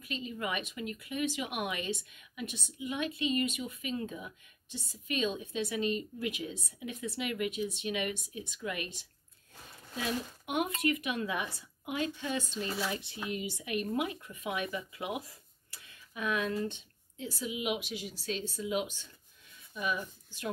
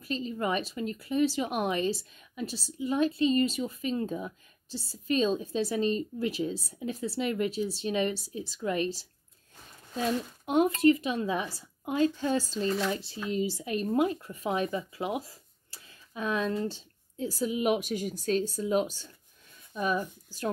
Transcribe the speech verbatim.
completely right when you close your eyes and just lightly use your finger to feel if there's any ridges, and if there's no ridges, you know, it's, it's great. Then after you've done that, I personally like to use a microfiber cloth, and it's a lot, as you can see, it's a lot uh, stronger.